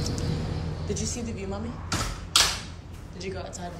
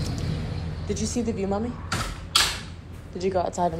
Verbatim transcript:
Did you see the view, Mommy? Did you go outside and